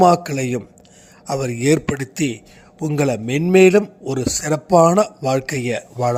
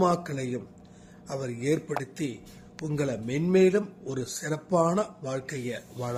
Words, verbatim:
ஆத்மாக்களையும் அவர் ஏற்படுத்தி உங்களை மென்மேலும் ஒரு சிறப்பான வாழ்க்கையை வாழ